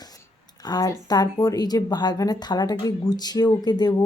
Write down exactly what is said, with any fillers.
আর তারপর এই যে মানে থালাটাকে গুছিয়ে ওকে দেবো